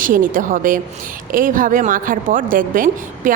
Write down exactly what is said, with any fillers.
মিশিয়ে নিতে হবে। এইভাবে মাখার পর দেখবেন